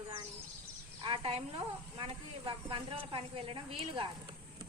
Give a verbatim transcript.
కానీ ఆ టైంలో మనకి వంద రోజుల పనికి వెళ్ళడం వీలు కాదు.